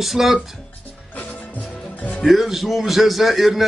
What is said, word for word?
Slat, jest dwóm zeze irne